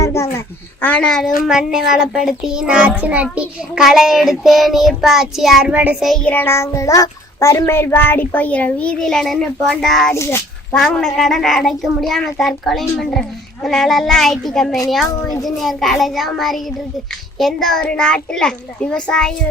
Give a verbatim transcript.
இருக்காங்க. ஆனாலும் மண்ணை வளப்படுத்தி நாச்சு நட்டி களை எடுத்து நீர் பாய்ச்சி அறுவடை செய்கிற நாங்களும் வறுமையில் பாடி போகிறோம். வீதியில நின்று போண்டாடிக்கிறோம். வாங்கின கடன் அடைக்க முடியாம தற்கொலையும் பண்றோம். இதனாலெல்லாம் ஐடி கம்பெனியாகவும் இன்ஜினியர் காலேஜாகவும் மாறிக்கிட்டு இருக்கு. எந்த ஒரு நாட்டுல விவசாயி